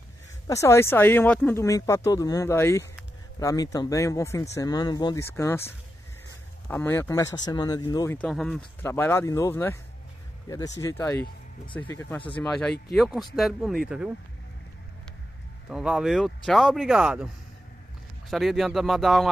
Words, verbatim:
Pessoal, é isso aí. Um ótimo domingo para todo mundo aí. Para mim também. Um bom fim de semana, um bom descanso. Amanhã começa a semana de novo, então vamos trabalhar de novo, né? E é desse jeito aí. Vocês ficam com essas imagens aí que eu considero bonita, viu? Então valeu, tchau, obrigado. Gostaria de mandar uma